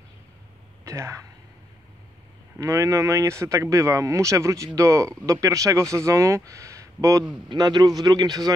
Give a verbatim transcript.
Ta. No i no, no i niestety tak bywa. Muszę wrócić do, do pierwszego sezonu, bo na dru w drugim sezonie